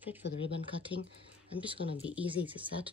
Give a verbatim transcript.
straight for the ribbon cutting. I'm just gonna be easy to set.